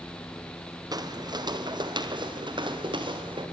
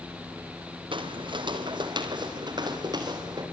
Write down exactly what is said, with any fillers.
(no speech)